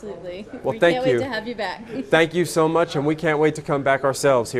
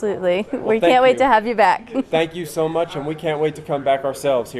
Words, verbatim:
Absolutely. Well, we can't wait you. to have you back. Thank you so much, and we can't wait to come back ourselves here.